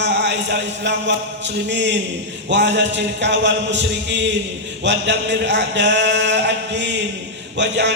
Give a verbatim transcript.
Aizal Islam wal muslimin wa azal syirka wal musyrikin wa dammir a'da ad-din waj'al